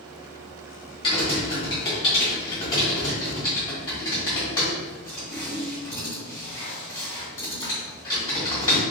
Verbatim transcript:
(no speech)